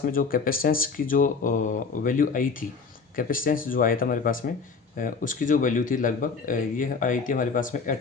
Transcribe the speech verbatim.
में जो कैपेसिटेंस की जो वैल्यू आई थी, कैपेसिटेंस जो आया था हमारे पास में, उसकी जो वैल्यू थी लगभग ये आई थी हमारे पास में